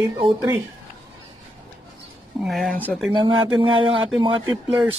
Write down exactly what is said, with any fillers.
eight oh three. Ngayon, so tingnan natin nga yung ating mga tipplers.